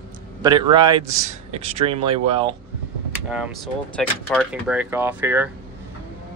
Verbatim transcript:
but it rides extremely well. Um, so we'll take the parking brake off here.